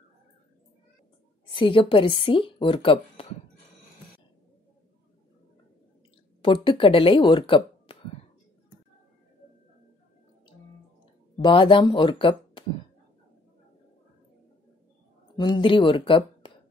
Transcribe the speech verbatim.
சிகப்பரிசி ஒரு கப், பொட்டுக்கடலை ஒரு கப், பாதாம் ஒரு கப், முந்திரி ஒரு கப்,